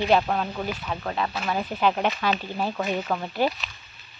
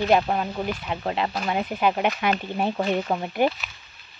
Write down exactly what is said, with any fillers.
कि आपण मान गोटे शागटा आपण माने से शागटा खाती कि नहीं कहिबे कमेंट रे।